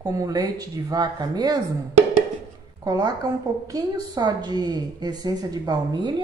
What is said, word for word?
como leite de vaca mesmo, coloca um pouquinho só de essência de baunilha